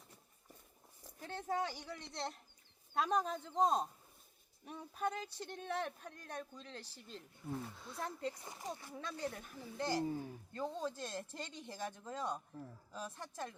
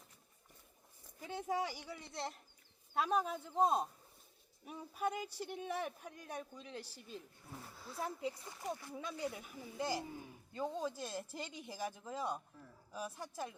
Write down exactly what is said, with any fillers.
그래서 이걸 이제 담아가지고 음, 팔월 칠일날, 팔일날, 구일날, 십일 음. 부산 백스코 박람회를 하는데 음. 요거 이제 제리해가지고요 네. 어, 사찰